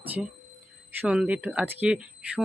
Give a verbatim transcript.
সন্ধে আজকে